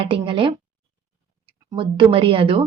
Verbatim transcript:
Starting ಅಲ್ಲೇ ಮುದ್ದು ಮರಿ ಅದು.